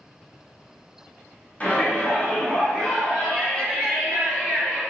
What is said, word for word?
(no speech)